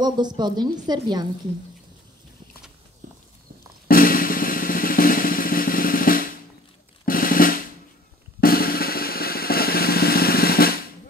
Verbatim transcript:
gospodyń Serbianki.